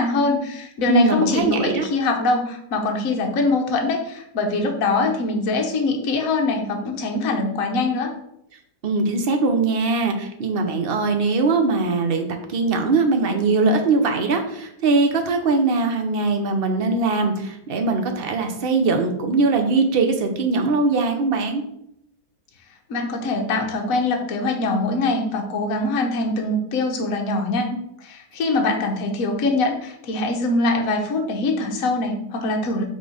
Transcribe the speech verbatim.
hơn. Điều này Mình không cũng chỉ thấy hữu ích vậy đó. khi học đâu, mà còn khi giải quyết mâu thuẫn đấy, bởi vì lúc đó thì mình dễ suy nghĩ kỹ hơn này và cũng tránh phản ứng quá nhanh nữa. Ừm, chính xác luôn nha. Nhưng mà bạn ơi, nếu á mà luyện tập kiên nhẫn á mang lại nhiều lợi ích như vậy đó, thì có thói quen nào hàng ngày mà mình nên làm để mình có thể là xây dựng cũng như là duy trì cái sự kiên nhẫn lâu dài không bạn? Bạn có thể tạo thói quen lập kế hoạch nhỏ mỗi ngày và cố gắng hoàn thành từng mục tiêu dù là nhỏ nha. Khi mà bạn cảm thấy thiếu kiên nhẫn thì hãy dừng lại vài phút để hít thở sâu này, hoặc là thử